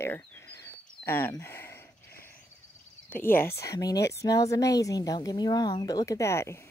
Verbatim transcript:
there. Um, but yes, I mean, it smells amazing. Don't get me wrong. But look at that.